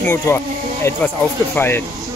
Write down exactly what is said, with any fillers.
Motor etwas aufgefallen.